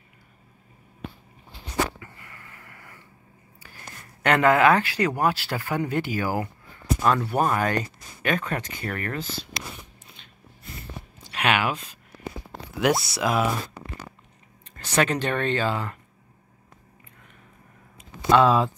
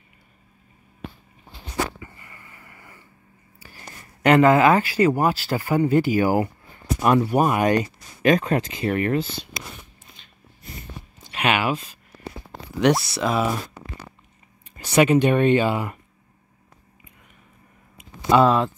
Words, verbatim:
And I actually watched a fun video on why aircraft carriers have this uh, secondary uh, uh,